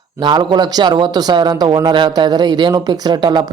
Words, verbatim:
ನಾಲ್ಕು ಲಕ್ಷ ಅರವತ್ತು ಸಾವಿರ ಅಂತ ಓನರ್ ಹೇಳ್ತಾ ಇದ್ದಾರೆ. ಇದೇನು ಫಿಕ್ಸ್ ರೇಟ್ ಅಲ್ಲ.